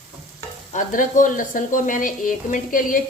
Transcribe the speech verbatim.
अदरक और लहसुन को मैंने एक मिनट के लिए